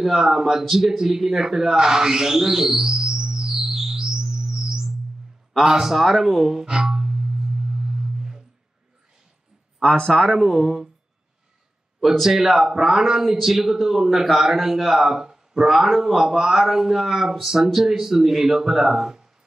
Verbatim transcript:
మజ్జిగ చిలికినట్టుగా వెన్నని ఆ సారము ఆ సారము వచ్చేలా ప్రాణాన్ని చిలుకుతూ ఉన్న కారణంగా ప్రాణము అపారంగా సంచరిస్తుంది మీ లోపల.